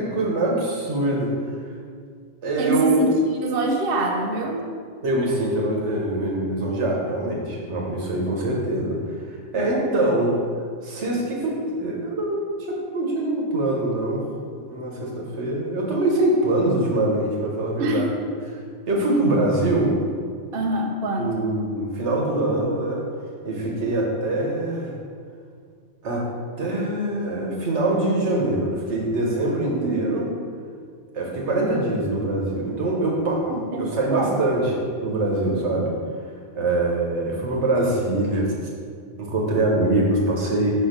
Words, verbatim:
Coisa mais absurda. É, Tem que se eu, sentir lisonjeado, viu? eu me sinto eh, lisonjeado, realmente. Não, isso aí com certeza. É, então, sexta, que que eu, eu não tinha, não tinha nenhum plano, não, na sexta-feira. Eu tô meio sem planos ultimamente, pra falar a verdade. Eu fui pro Brasil Aham, quando? no final do ano, né? E fiquei até, até final de janeiro. Fiquei dezembro inteiro. É, fiquei quarenta dias no Brasil. Então eu, pa- eu saí bastante no Brasil, sabe? É, eu fui para Brasília, encontrei amigos, passei